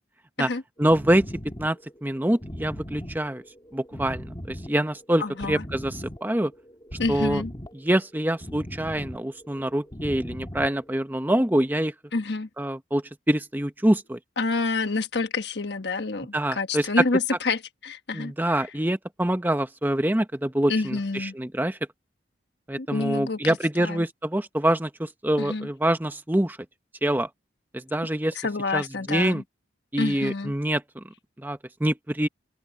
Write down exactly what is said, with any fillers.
Да, Мгм. но в эти пятнадцать минут я выключаюсь буквально. То есть я настолько Ага. крепко засыпаю, что Мгм. если я случайно усну на руке или неправильно поверну ногу, я их, Мгм. э, получается, перестаю чувствовать. А, настолько сильно, да, ну, Да, то есть качественно как-то так. высыпаете. Ага. Да, и это помогало в свое время, когда был очень Мгм. насыщенный график. Не Поэтому могу я представить. придерживаюсь того, что важно чувство Мгм. э, важно слушать тело. То есть даже если сейчас Согласна, да. день и Мгм. нет, м, да, то есть не при